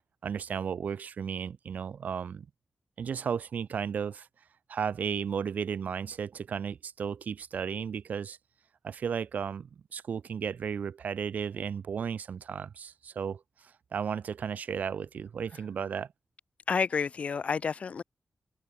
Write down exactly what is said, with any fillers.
understand what works for me, and you know, um, it just helps me kind of have a motivated mindset to kind of still keep studying, because I feel like um, school can get very repetitive and boring sometimes. So I wanted to kind of share that with you. What do you think about that? I agree with you. I definitely